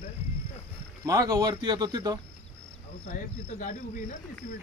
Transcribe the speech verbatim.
माग वरती येतो तिथं साहेब, तिथं गाडी उभी आहे ना ती सिमेंट